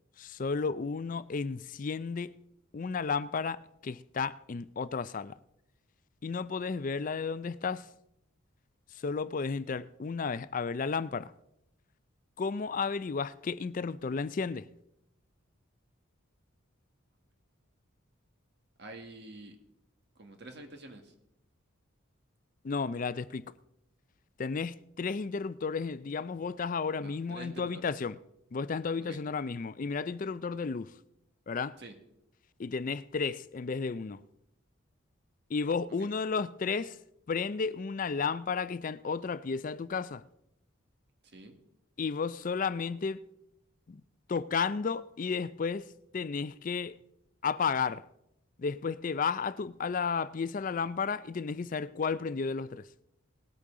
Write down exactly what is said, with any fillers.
Solo uno enciende una lámpara que está en otra sala y no podés verla de donde estás. Solo podés entrar una vez a ver la lámpara. ¿Cómo averiguas qué interruptor la enciende? Hay como tres habitaciones. No, mira, te explico. Tenés tres interruptores. Digamos, vos estás ahora no, mismo en tu habitación. Vos estás en tu habitación ahora mismo. Y mira tu interruptor de luz, ¿verdad? Sí. Y tenés tres en vez de uno. Y vos, okay. uno de los tres, prende una lámpara que está en otra pieza de tu casa. Sí. Y vos solamente tocando y después tenés que apagar. Después te vas a, tu, a la pieza de la lámpara y tenés que saber cuál prendió de los tres.